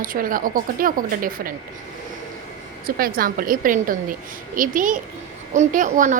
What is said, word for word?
యాక్చువల్గా ఒక్కొక్కటి ఒక్కొక్కటి డిఫరెంట్. సో ఫర్ ఎగ్జాంపుల్ ఈ ప్రింట్ ఉంది, ఇది ఉంటే వన్